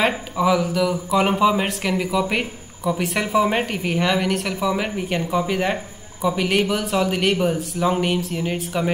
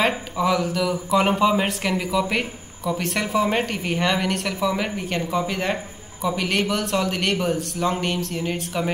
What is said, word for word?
all the column formats can be copied. Copy cell format, if we have any cell format we can copy that. Copy labels, all the labels, long names, units, comments.